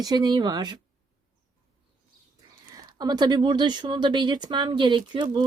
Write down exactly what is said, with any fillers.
seçeneği var. Ama tabii burada şunu da belirtmem gerekiyor. Bu